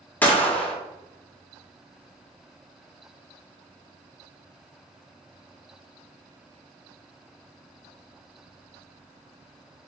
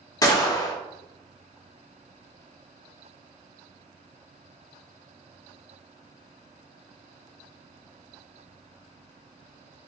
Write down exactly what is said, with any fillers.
(no speech)